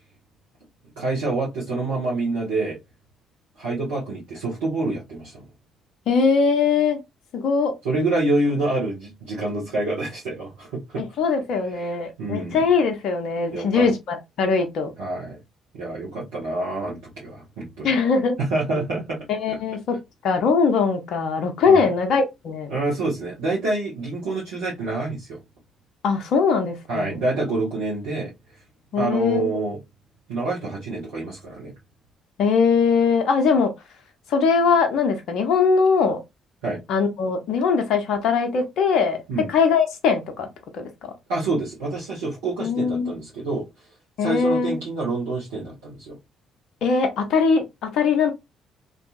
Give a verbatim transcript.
会社終わってそのままみんなでハイドパークに行ってソフトボールやってましたもん。ええー、すごっ。それぐらい余裕のあるじ時間の使い方でしたよ。え、そうですよね。うめっちゃん。いいですよね。よ10かっ時まで歩いと。はい。いや、よかったなあ、あの時は。本当に。えー、そっか、ロンドンか、6は年い。長いですね。あー、そうですね。大体銀行の駐在って長いんですよ。あ、そうなんですはい。か。大体ご、ろくねんで、えあのー、ー長い人はちねんとかいますからね。えー、あ、じゃあもう、それは何ですか、日本の、はい。あの、日本で最初働いてて、で、うん。海外支店とかってことですか？あ、そうです。私最初福う岡支店だったんん。ですけど、え最初の転ー、勤がロンドン支店だったんですよ。えー、当たり、当たりな